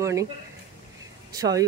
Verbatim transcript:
morning. Show you.